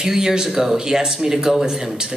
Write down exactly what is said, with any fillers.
A few years ago, he asked me to go with him to the